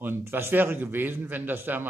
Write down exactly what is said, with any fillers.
Und was wäre gewesen, wenn das damals